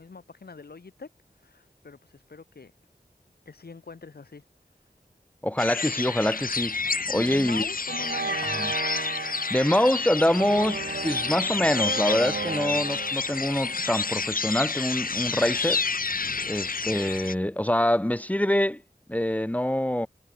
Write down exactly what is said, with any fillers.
misma página de Logitech, pero pues espero que, que sí encuentres así. Ojalá que sí, ojalá que sí. Oye, y... de mouse andamos pues, más o menos, la verdad es que no, no, no tengo uno tan profesional, tengo un, un Razer, este, o sea, me sirve, eh, no,